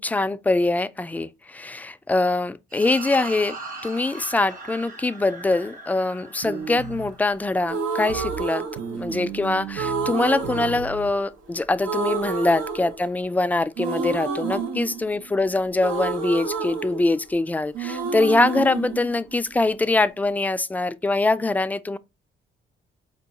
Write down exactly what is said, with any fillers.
छान पर्याय आहे. अ, हे जे आहे तुम्ही साठवणुकीबद्दल अ, सगळ्यात मोठा धडा काय शिकलात? म्हणजे किंवा तुम्हाला कुणाला अ, ज आता तुम्ही म्हणलात, की आता मी वन आर-केमध्ये राहतो. नक्कीच तुम्ही पुढे जाऊन जेव्हा वन बी-एच-के, टू बी-एच-के घ्याल, तर ह्या घराबद्दल नक्कीच काहीतरी आठवणी असणार किंवा ह्या घराने तुम्हा